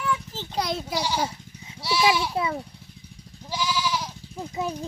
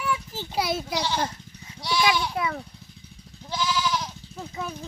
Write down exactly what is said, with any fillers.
Tika, tika, tika, tika.